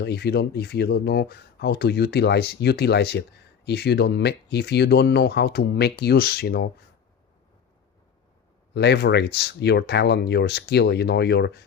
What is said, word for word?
If you don't if you don't know how to utilize utilize it, if you don't make if you don't know how to make use, you know, leverage your talent, your skill, you know, your